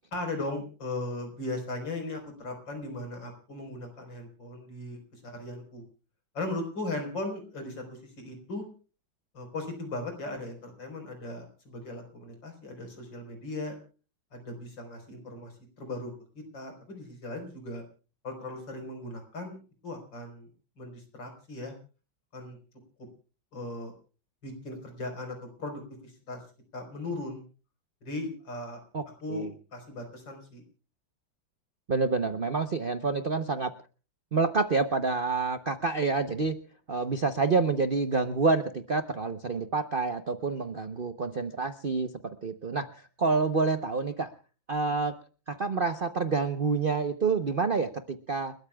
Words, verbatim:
Ada dong, eee, biasanya ini aku terapkan di mana aku menggunakan handphone di keseharianku. Karena menurutku handphone, eee, di satu sisi itu, eee, positif banget ya, ada entertainment, ada sebagai alat komunikasi, ada sosial media, ada bisa ngasih informasi terbaru ke kita, tapi di sisi lain juga kalau terlalu sering menggunakan itu akan mendistraksi ya, akan cukup, eee, bikin kerjaan atau produktivitas kita menurun. Jadi, eee, aku Oke. kasih batasan sih. Bener bener. Memang sih handphone itu kan sangat melekat ya pada Kakak ya. Jadi, eee, bisa saja menjadi gangguan ketika terlalu sering dipakai ataupun mengganggu konsentrasi seperti itu. Nah, kalau boleh tahu nih Kak, eee, Kakak merasa terganggunya itu di mana ya ketika